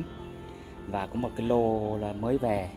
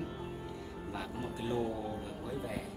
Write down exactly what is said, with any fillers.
và có một cái lô là mới về